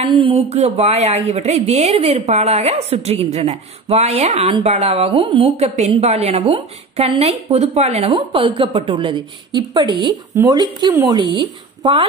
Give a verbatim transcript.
கண், மூக்கு, வாய் ஆகியவற்றை வேறு வேறு பாலாக சுற்றுகின்றன. வாயை ஆண்பாலாகவும் மூக்க பெண்பால் எனவும் கண்ணை பொதுப்பால் எனவும் பகுக்கப்பட்டுள்ளது. இப்படி மொழிக்கு மொழி பால்